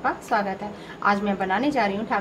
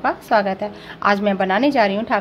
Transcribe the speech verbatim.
का स्वागत है। आज मैं बनाने जा रही हूँ